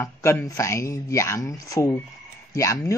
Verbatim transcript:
cần phải giảm phù giảm nước